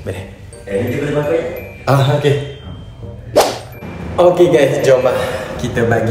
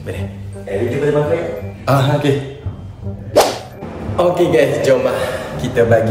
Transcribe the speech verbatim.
Boleh. Eh, kita boleh makan. Ah, okey. Okey guys, jom lah kita bagi